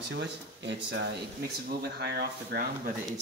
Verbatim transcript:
to it. It's uh, it makes it a little bit higher off the ground, but it's